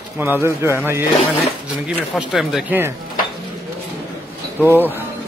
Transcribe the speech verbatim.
मनाजिर जो है ना ये मैंने ज़िंदगी में फ़र्स्ट टाइम देखे हैं। तो